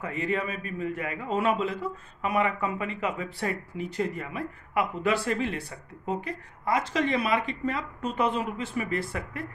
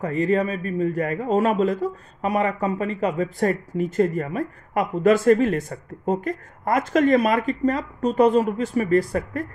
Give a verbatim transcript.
का एरिया में भी मिल जाएगा। होना बोले तो हमारा कंपनी का वेबसाइट नीचे दिया मैं, आप उधर से भी ले सकते। ओके, आजकल ये मार्केट में आप टू थाउजेंड रुपीज़ में बेच सकते।